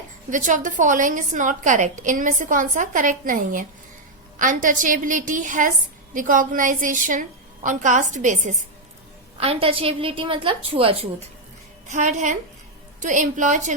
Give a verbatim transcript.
Which of the following is not correct, इनमें से कौन सा करेक्ट नहीं है। Untouchability has recognition on caste basis, untouchability मतलब छुआछूत। थर्ड है टू एम्प्लॉय